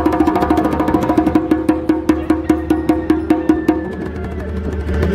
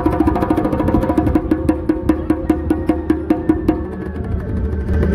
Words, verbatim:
(no speech)